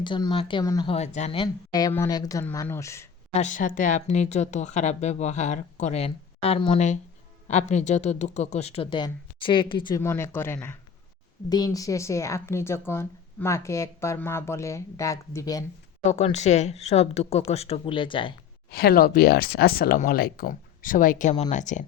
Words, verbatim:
একজন মা কেমন হয় জানেন? এমন একজন মানুষ তার সাথে আপনি যত খারাপ ব্যবহার করেন, তার মনে আপনি যত দুঃখ কষ্ট দেন, সে কিছুই মনে করে না। দিন শেষে আপনি যখন মাকে একবার মা বলে ডাক দিবেন, তখন সে সব দুঃখ কষ্ট ভুলে যায়। হ্যালো ভিউয়ার্স, আসসালামু আলাইকুম। সবাই কেমন আছেন?